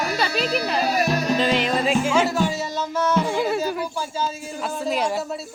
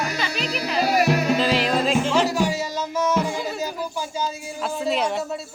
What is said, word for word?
వస్తుంది కదా.